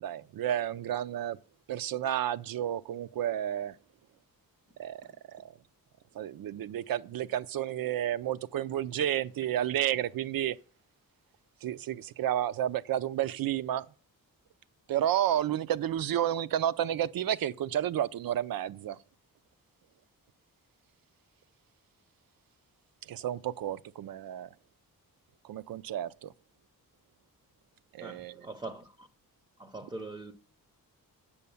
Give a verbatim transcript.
Dai, lui è un gran personaggio, comunque eh, fa de- de- dei can- delle canzoni che- molto coinvolgenti, allegre, quindi si, si- si creava, sarebbe creato un bel clima. Però l'unica delusione, l'unica nota negativa è che il concerto è durato un'ora e mezza, che è stato un po' corto come, come concerto. Eh, E- ho fatto, ho fatto lo-